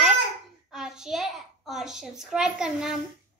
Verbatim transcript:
और शेयर और सब्सक्राइब करना